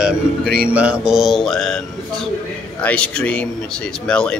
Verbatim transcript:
Um, green marble and ice cream. You see it's melting.